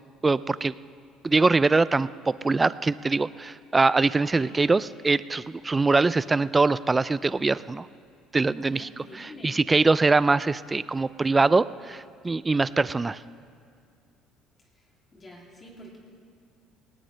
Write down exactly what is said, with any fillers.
uh, porque Diego Rivera era tan popular que, te digo, a, a diferencia de Queiroz, él, sus, sus murales están en todos los palacios de gobierno, ¿no? de, la, de México. Y si Queiroz era más este como privado y, y más personal.